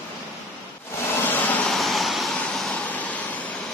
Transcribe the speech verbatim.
(no speech)